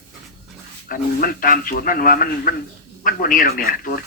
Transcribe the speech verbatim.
กันมันตามสูตรมันว่ามันมันมันพวกนี้หรอกเนี่ยตัว